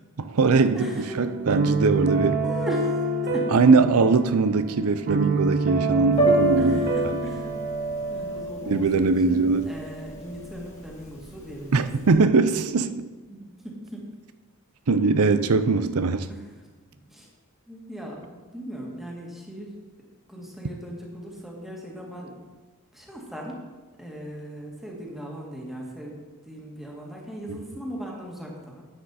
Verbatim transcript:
Oraya gidip uşak bence de orada bir aynı Avlu Turnu'daki ve Flamingo'daki yaşananlar birbirlerine benziyorlar. İngiltere'nin Flamingosu diyebiliriz. Evet, çok muhtemel. Ya bilmiyorum, yani şiir konusuna geri dönecek olursam gerçekten ben şahsen e, sevdiğim bir alan değil. Yani sevdiğim bir alan derken yazılsın ama benden uzakta.